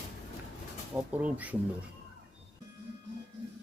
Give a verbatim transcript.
অপরূপ সুন্দর।